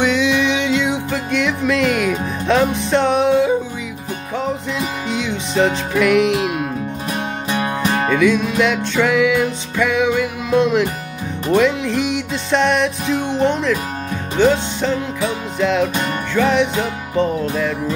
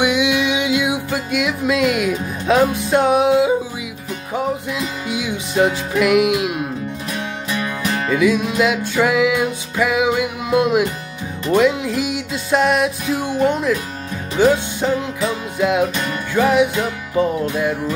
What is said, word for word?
Will you forgive me? I'm sorry for causing you such pain. And in that transparent moment, when he decides to want it, the sun comes out, dries up all that rain.